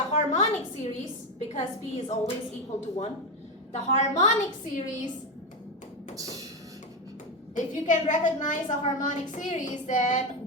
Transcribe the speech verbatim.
The harmonic series, because P is always equal to one, the harmonic series, if you can recognize a harmonic series, then